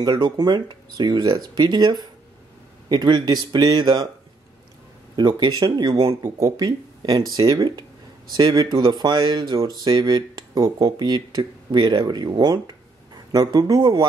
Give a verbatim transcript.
single document, so use as P D F. It will display the location you want to copy and save it. Save it to the files or save it or copy it wherever you want. Now to do a